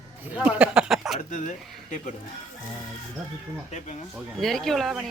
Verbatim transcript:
அடுத்தது டேப் எடுங்க.